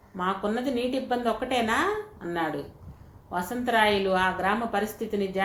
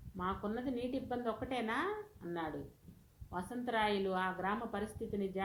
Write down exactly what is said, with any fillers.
మాకున్నది నీటి ఇబ్బంది ఒక్కటేనా అన్నాడు. వసంతరాయలు ఆ గ్రామ పరిస్థితిని